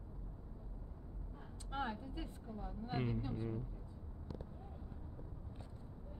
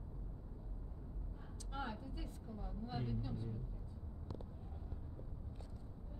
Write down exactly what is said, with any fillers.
А, это здесь скала, ну надо mm-hmm. днем смотреть.